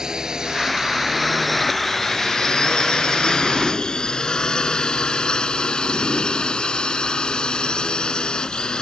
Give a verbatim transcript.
(no speech)